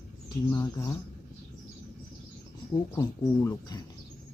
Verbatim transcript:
ဒီမှာကကိုခွန်ကိုလို့ခံတယ်